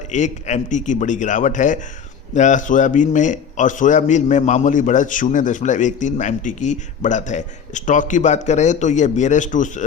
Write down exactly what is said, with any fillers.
एक एमटी की बड़ी गिरावट है सोयाबीन में, और सोया मील में मामूली बढ़त शून्य दशमलव एक तीन एमटी की बढ़त है। स्टॉक की बात करें तो ये बियरेस्ट टू